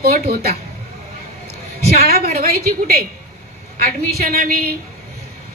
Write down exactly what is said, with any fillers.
पट होता. शाळा भरवायची कुठे? ऍडमिशन आम्ही